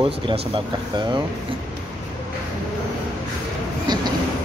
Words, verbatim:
As crianças dão o cartão.